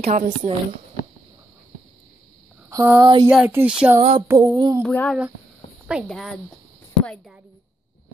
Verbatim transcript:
Cover snow. Hi, at the shop, boom, brother. My dad. My daddy.